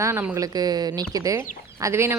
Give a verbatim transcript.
தான் நம்மளுக்கு நிற்குது. அதுவே நம்ம